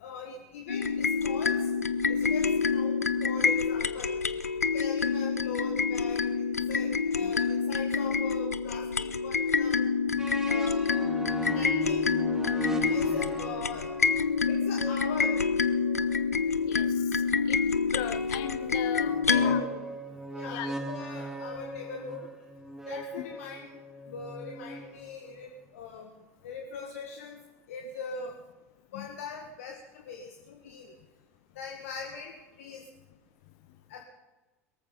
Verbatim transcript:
uh, even schools, schools, you know, for example, carrying a cloth bag inside, uh, inside of a plastic bottle, uh, packing is a, uh, it's a our Yes, it uh, and uh, yeah, yeah, in the, our neighborhood. That's the remind uh, remind me uh, refrustration is uh, one of the best ways to heal the environment. Please